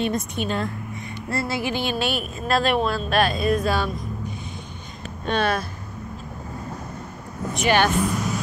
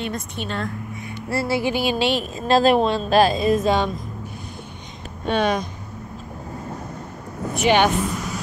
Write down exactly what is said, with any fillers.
name is Tina. And then they're getting a na- another one that is um uh Jeff.